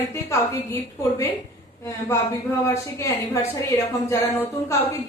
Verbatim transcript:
কাউকে গিফট করবেন বা বিবাহ বার্ষিকী অ্যানিভার্সারি এরকম যারা নতুন কাউকে